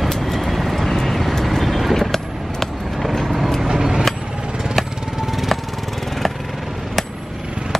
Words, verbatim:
(no speech)